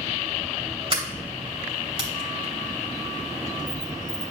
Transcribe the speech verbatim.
(no speech)